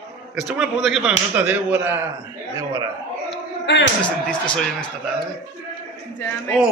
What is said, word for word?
Esto es una pregunta que para nota, Débora. Débora, ¿cómo te sentiste hoy en esta tarde? Sinceramente. Oh.